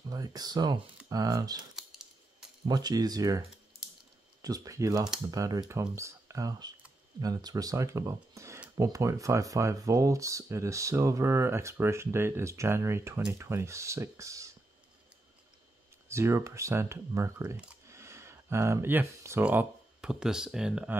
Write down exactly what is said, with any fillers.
like so, and much easier. Just peel off and the battery comes out, and it's recyclable. one point five five volts, it is silver, expiration date is January twenty twenty-six. zero percent mercury. Um, yeah, so I'll put this in